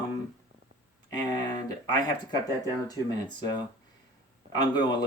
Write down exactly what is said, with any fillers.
Um, and I have to cut that down to two minutes, so I'm going to